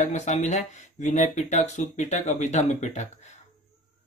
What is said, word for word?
में शामिल है विनय पिटक, सूत पिटक और विधम्य पिटक।